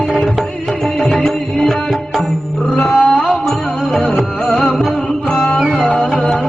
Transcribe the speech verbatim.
Rama